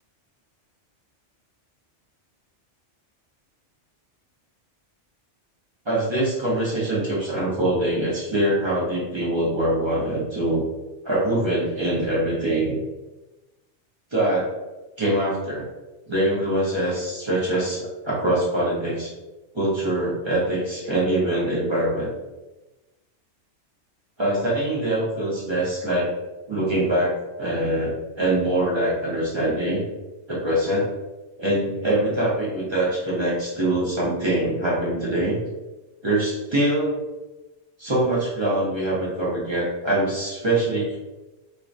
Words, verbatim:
As this conversation keeps unfolding, it's clear how deeply World War One and Two are woven in everything that came after. Their influences stretches across politics, culture, ethics, and even the environment. Uh, studying them feels less like looking back uh, and more like understanding the present. And every topic we touch connects to something happening today. There's still so much ground we haven't covered yet. I'm especially